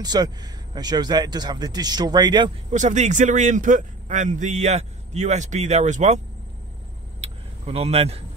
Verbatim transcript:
So that shows that it does have the digital radio. We also have the auxiliary input and the uh, U S B there as well. Going on then.